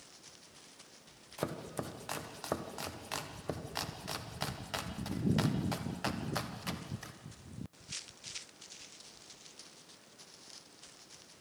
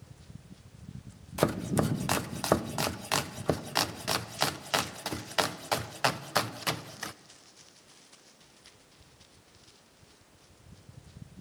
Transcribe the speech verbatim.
(no speech)